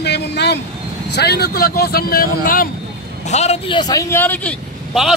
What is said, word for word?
మేమున్నాం, సైనికుల కోసం మేమున్నాం. భారతీయ సైన్యానికి